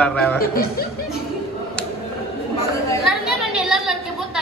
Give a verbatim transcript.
लड़के लड़के बहुत